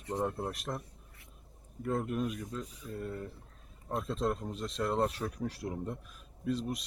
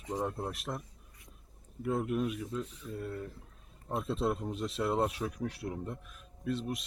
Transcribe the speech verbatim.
Arkadaşlar gördüğünüz gibi e, arka tarafımızda seralar çökmüş durumda. Biz bu